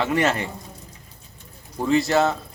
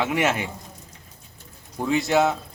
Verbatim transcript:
मागणी आहे. पूर्वीच्या